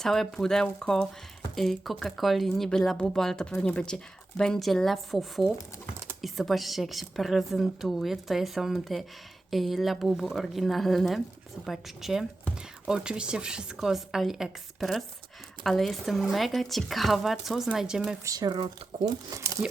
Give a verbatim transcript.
całe pudełko Coca-Coli, niby Labubu, ale to pewnie będzie, będzie Lafufu. I zobaczcie, jak się prezentuje. To są te Labubu oryginalne. Zobaczcie. Oczywiście wszystko z AliExpress, ale jestem mega ciekawa, co znajdziemy w środku. I